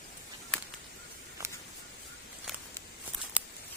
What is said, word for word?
(no speech)